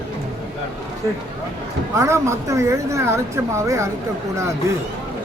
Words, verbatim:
ஆனால் மற்றவங்க எழுதின அரைச்ச மாவை அரைக்கக்கூடாது.